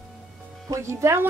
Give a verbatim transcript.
We keep that one.